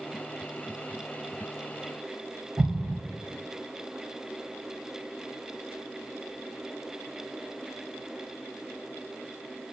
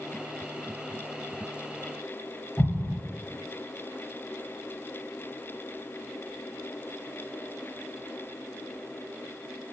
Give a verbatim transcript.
(no speech)